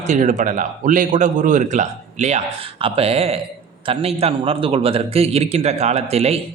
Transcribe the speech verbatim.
ஈடுபடலாம், உள்ளே கூட குரு இருக்கலாம் இல்லையா? அப்போ தன்னைத்தான் உணர்ந்து கொள்வதற்கு இருக்கின்ற காலத்திலே